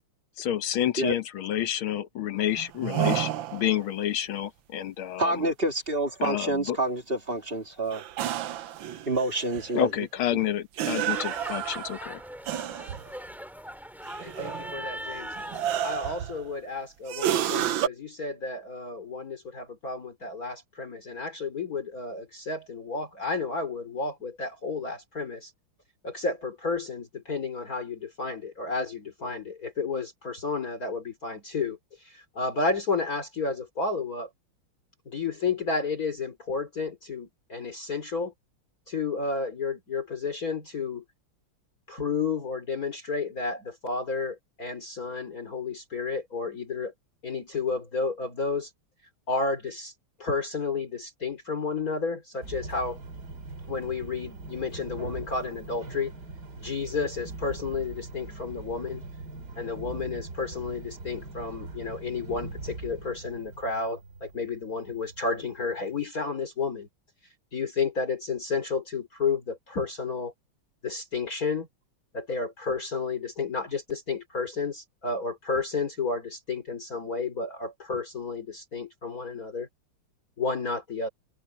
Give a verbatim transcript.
So sentience, yeah. relational, relation, relation, being relational, and um, cognitive skills, functions, uh, cognitive functions, uh, emotions. You know. Okay, cognitive, cognitive functions. Okay. I also would ask, uh, because you said that uh, oneness would have a problem with that last premise, and actually we would uh, accept and walk. I know I would walk with that whole last premise. Except for persons, depending on how you defined it, or as you defined it. If it was persona, that would be fine too. Uh, but I just want to ask you as a follow-up, do you think that it is important to and essential to uh, your your position to prove or demonstrate that the Father and Son and Holy Spirit, or either any two of those, of those are dis- personally distinct from one another, such as how when we read, you mentioned the woman caught in adultery, Jesus is personally distinct from the woman, and the woman is personally distinct from, you know, any one particular person in the crowd, like maybe the one who was charging her, hey, we found this woman. Do you think that it's essential to prove the personal distinction, that they are personally distinct, not just distinct persons, uh, or persons who are distinct in some way, but are personally distinct from one another, one not the other?